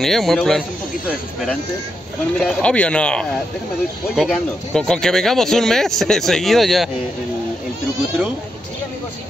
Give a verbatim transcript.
Ni un buen plan. Es un poquito desesperante. Bueno, mira, obvio no. Déjame, voy, voy con, llegando. Con, con que vengamos un mes seguido ya. El, el, el trucutru. Sí, amigos, sí.